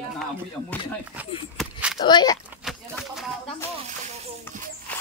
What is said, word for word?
Tôi ạ.